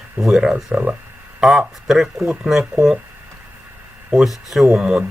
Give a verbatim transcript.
виразила. А в трикутнику ось цьому